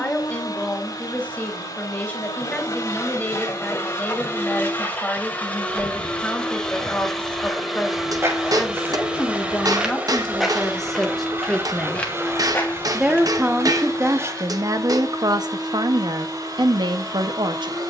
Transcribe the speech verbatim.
While in Rome, he received information that he had been nominated by the Native American Party in his native county of, of Fresno. I certainly don't happen to deserve such treatment. Thereupon he dashed madly across the farmyard and made for the orchard.